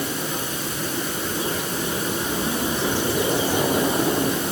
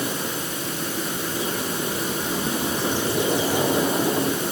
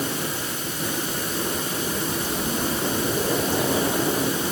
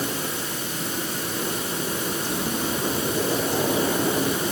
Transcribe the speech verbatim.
(no speech)